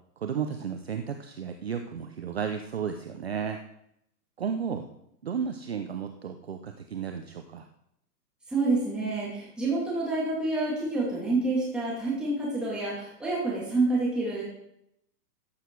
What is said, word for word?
子どもたちの選択肢や意欲も広がりそうですよね。今後、どんな支援がもっと効果的になるんでしょうか？そうですね。地元の大学や企業と連携した体験活動や親子で参加できる